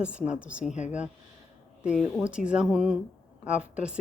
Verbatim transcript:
ਦੱਸਣਾ ਤੁਸੀਂ ਹੈਗਾ। ਤੇ ਉਹ ਚੀਜ਼ਾਂ ਹੁਣ ਆਫਟਰ